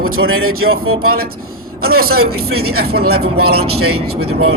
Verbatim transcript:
Tornado G R four pilot, and also we flew the F one eleven while on exchange with the Royal